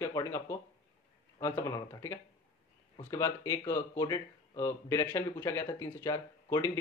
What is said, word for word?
उसके अकॉर्डिंग आपको आंसर बनाना था, ठीक है। उसके बाद एक कोडेड डायरेक्शन भी पूछा गया था, तीन से चार कोडिंग